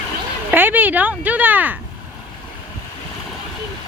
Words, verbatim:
Baby, don't do that.